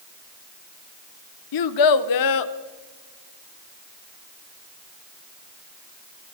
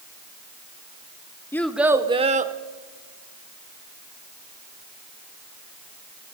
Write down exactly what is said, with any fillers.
You go, girl.